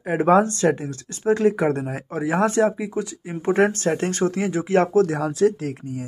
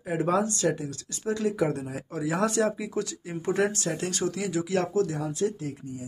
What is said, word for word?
Advance settings, इस पर click कर देना है और यहाँ से आपकी कुछ इंपॉर्टेंट सेटिंग्स होती हैं जो कि आपको ध्यान से देखनी है।